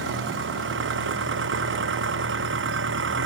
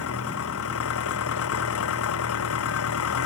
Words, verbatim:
(no speech)